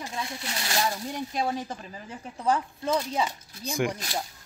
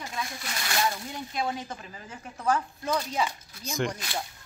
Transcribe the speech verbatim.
Muchas gracias que me ayudaron. Miren qué bonito, primero Dios, que esto va a florear. Bien sí. bonito.